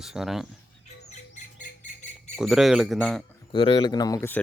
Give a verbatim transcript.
வரேன். குதிரைகளுக்கு தான் குதிரைகளுக்கு நமக்கு செட்